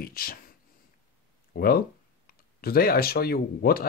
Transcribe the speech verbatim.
Well, today I show you what